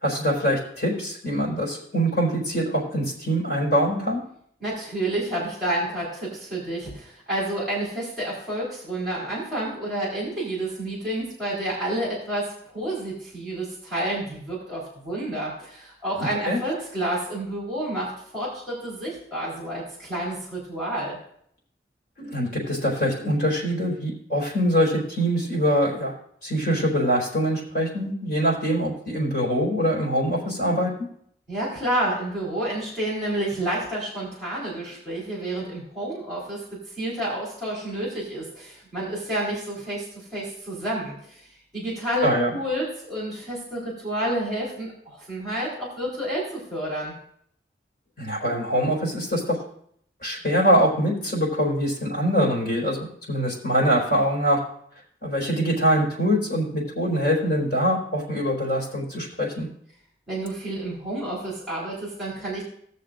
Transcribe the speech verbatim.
Hast du da vielleicht Tipps, wie man das unkompliziert auch ins Team einbauen kann? Natürlich habe ich da ein paar Tipps für dich. Also eine feste Erfolgsrunde am Anfang oder Ende jedes Meetings, bei der alle etwas Positives teilen, die wirkt oft Wunder. Auch ein Okay. Erfolgsglas im Büro macht Fortschritte sichtbar, so als kleines Ritual. Und gibt es da vielleicht Unterschiede, wie offen solche Teams über ja, psychische Belastungen sprechen, je nachdem, ob die im Büro oder im Homeoffice arbeiten? Ja klar, im Büro entstehen nämlich leichter spontane Gespräche, während im Homeoffice gezielter Austausch nötig ist. Man ist ja nicht so face-to-face zusammen. Digitale Ah ja. Tools und feste Rituale helfen, Offenheit auch virtuell zu fördern. Ja, aber im Homeoffice ist das doch schwerer auch mitzubekommen, wie es den anderen geht. Also zumindest meiner Erfahrung nach. Welche digitalen Tools und Methoden helfen denn da, offen über Belastung zu sprechen? Wenn du viel im Homeoffice arbeitest, dann kann ich